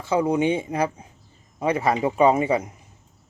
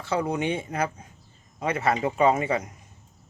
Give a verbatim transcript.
เข้ารูนี้นะครับเราก็จะผ่านตัวกรองนี่ก่อน